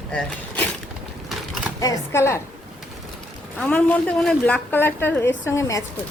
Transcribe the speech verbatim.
Ash colour, আমার মনে হয় ব্ল্যাক কালারটা এর সঙ্গে ম্যাচ করছে।